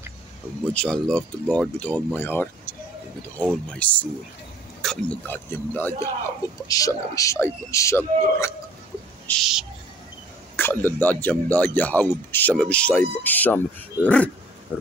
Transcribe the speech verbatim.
how much I love the Lord with all my heart and with all my soul.